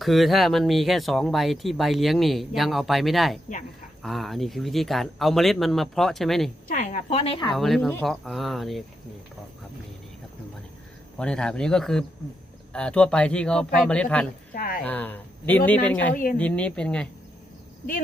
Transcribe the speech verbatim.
คือถ้ามันมีแค่สองใบที่ใบเลี้ยงนี่ยังเอาไปไม่ได้ยังค่ะอ่าอันนี้คือวิธีการเอาเมล็ดมันมาเพาะใช่ไหมนี่ใช่ค่ะเพาะในถาดเอาเมล็ดมาเพาะอ่านี่นี่เพาะครับนี่นี่ครับเพาะในถาดแบบนี้ก็คืออ่าทั่วไปที่เขาเพาะเมล็ดพันธุ์ใช่อ่าดินนี่เป็นไงดินนี่เป็นไง